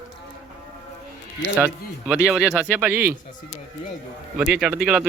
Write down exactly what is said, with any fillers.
ਵਧੀਆ ਵਧੀਆ। ਸਤਿ ਸ਼੍ਰੀ ਅਕਾਲ ਭਾਜੀ। ਸਤਿ ਸ਼੍ਰੀ ਅਕਾਲ। ਕੀ ਹਾਲ ਜੀ? ਵਧੀਆ ਚੜ੍ਹਦੀ ਕਲਾ।